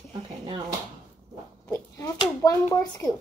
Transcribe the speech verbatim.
Okay, now. Wait, I have to one more scoop.